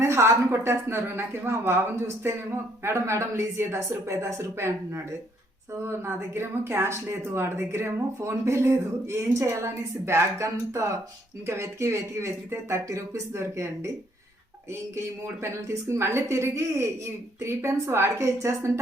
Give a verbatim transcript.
Horn కొట్టేస్తున్నారు. నాకేమో ఆ బాబుని చూస్తేనేమో మేడం మేడం లీజియే దస్ రూపాయి దస్ రూపాయి అంటున్నాడు. సో నా దగ్గరేమో క్యాష్ లేదు, వాడి దగ్గరేమో ఫోన్పే లేదు. ఏం చేయాలనేసి బ్యాగ్ అంతా ఇంకా వెతికి వెతికి వెతికితే థర్టీ రూపీస్ దొరికాయండి. ఇంక ఈ మూడు పెన్నులు తీసుకుని మళ్ళీ తిరిగి ఈ త్రీ పెన్స్ వాడికే ఇచ్చేస్తుంటే